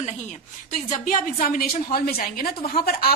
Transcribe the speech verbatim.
नहीं है। तो जब भी आप एग्जामिनेशन हॉल में जाएंगे ना, तो वहां पर आप